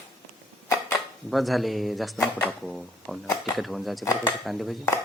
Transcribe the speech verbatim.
बस झाले, जास्त नको टाकू, तिखट होऊन जायचे बरं. कांदे भाजी